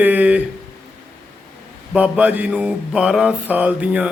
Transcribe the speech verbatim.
ਤੇ ਬਾਬਾ ਜੀ ਨੂੰ ਬਾਰਾਂ ਸਾਲ ਦੀਆਂ